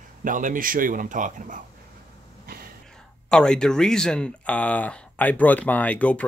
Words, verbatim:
Now let me show you what I'm talking about. All right, the reason uh, I brought my GoPro